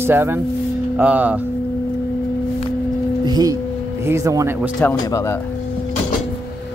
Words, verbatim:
seven. Uh, he he's the one that was telling me about that.